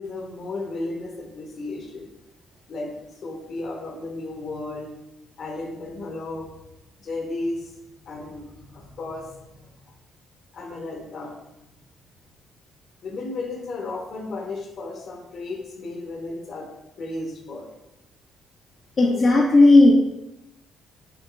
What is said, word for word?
deserve more villainous appreciation, like Sophia from the New World, Alan Penhallow, Jadis, and of course, Amaranta. Women villains are often punished for some traits male villains are praised for. Exactly.